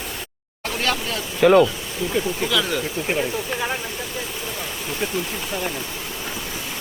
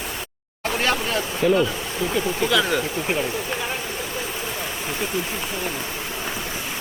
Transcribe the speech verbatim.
चलो